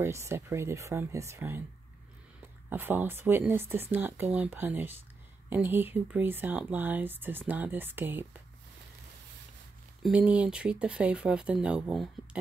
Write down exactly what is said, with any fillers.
is separated from his friend. A false witness does not go unpunished, and he who breathes out lies does not escape. Many entreat the favor of the noble,